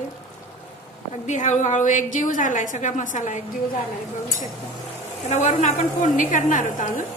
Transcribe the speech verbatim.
अगदी हळूहळू एक जीव झालाय, सगळा मसाला एक जीव झालाय, बघू शकता. त्याला वरून आपण फोडणी करणार आहोत अजून.